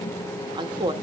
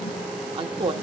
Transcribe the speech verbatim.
on foot.